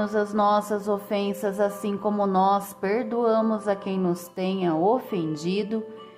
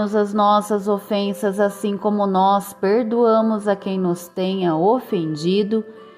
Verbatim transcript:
as nossas ofensas, assim como nós perdoamos a quem nos tenha ofendido,